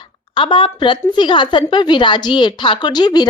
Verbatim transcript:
अब आप रत्न सिंहासन पर विराजिए ठाकुर जी।